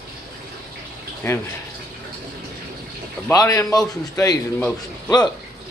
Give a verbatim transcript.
And the body in motion stays in motion. Look.